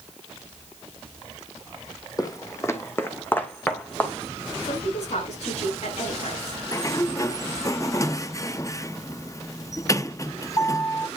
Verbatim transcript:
Some people's talk is too cheap at any price.